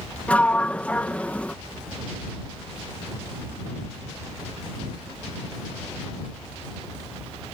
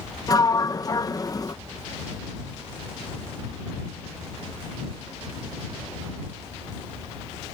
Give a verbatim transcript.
(no speech)